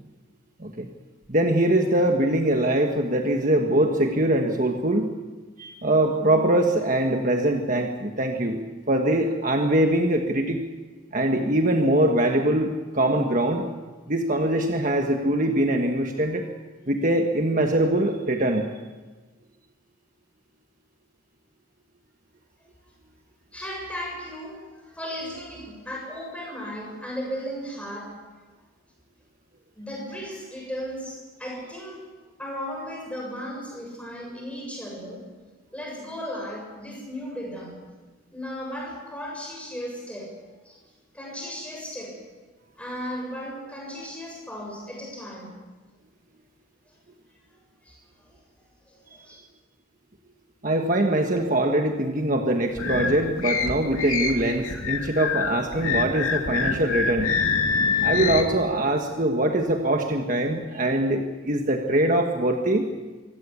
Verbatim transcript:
Okay. Then here is the building a life that is uh, both secure and soulful, uh, prosperous and present. Thank, thank you for the unwavering critic and even more valuable common ground. This conversation has truly been an investment with a immeasurable return. And thank you for listening with an open mind and a willing heart. The greatest returns, I think, are always the ones we find in each other. Let's go like this new rhythm. Now, one conscientious step, conscientious step, and one conscientious pause at a time. I find myself already thinking of the next project, but now with a new lens. Instead of asking what is the financial return, I will also ask what is the cost in time and is the trade off worthy?